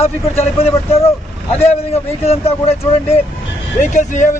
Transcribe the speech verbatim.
Traffic కూడా చాలా ఇబ్బంది పడతారు. అదే విధంగా వెహికల్స్ అంతా కూడా చూడండి, వెహికల్స్ ఏ